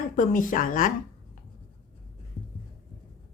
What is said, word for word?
pemisalan